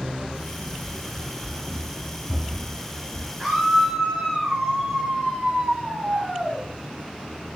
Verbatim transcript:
(no speech)